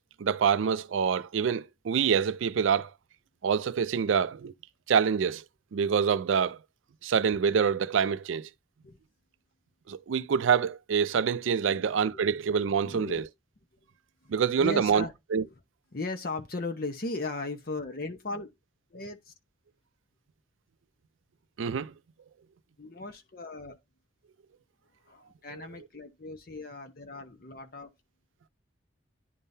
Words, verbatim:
the farmers or even we as a people are also facing the challenges because of the sudden weather or the climate change. So we could have a sudden change like the unpredictable monsoon rains, because you know the Yes, uh, monsoon rains. yes, absolutely. See, uh, if uh, rainfall it's Hmm. most uh, dynamic, like you see, uh, there are a lot of